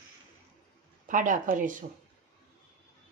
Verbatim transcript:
ફાડા ભરીશું.